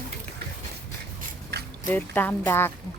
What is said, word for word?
เดินตามดัก